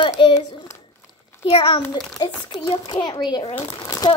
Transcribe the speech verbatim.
is here. Um, it's you can't read it really. So